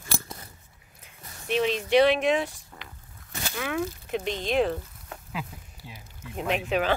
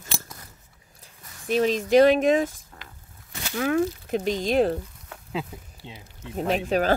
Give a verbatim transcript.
See what he's doing, Goose? Hmm? Could be you. Yeah. He makes the wrong